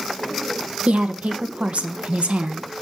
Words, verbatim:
He had a paper parcel in his hand.